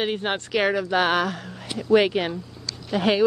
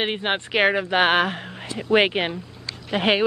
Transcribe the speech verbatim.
He's not scared of the wagon, the hay